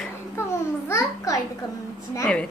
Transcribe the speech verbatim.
Tavamızı koyduk onun içine. Evet.